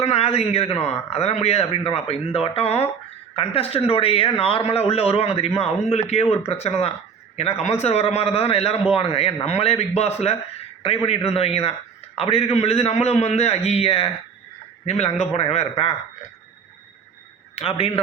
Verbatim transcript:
அதுக்கு இங்கே இருக்கணும், அதெல்லாம் முடியாது அப்படின்றமா. அப்போ இந்த வட்டம் கண்டஸ்டண்ட்டோடைய நார்மலாக உள்ளே வருவாங்க தெரியுமா, அவங்களுக்கே ஒரு பிரச்சனை தான். ஏன்னா கமல் சார் வர மாதிரி இருந்தால் தான் எல்லோரும் போவானுங்க. ஏன் நம்மளே பிக் பாஸில் ட்ரை பண்ணிகிட்டு இருந்தவங்க தான். அப்படி இருக்கும் பொழுது நம்மளும் வந்து ஐய இனிமேல் அங்கே போனேன் வேறு இருப்பேன் அப்படின்ற